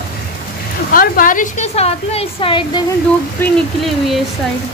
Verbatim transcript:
और बारिश के साथ में इस साइड देखें धूप भी निकली हुई है इस साइड।